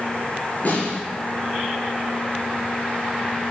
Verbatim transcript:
(no speech)